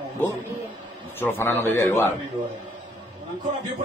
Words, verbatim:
Boh, ce lo faranno vedere, guarda. Ancora più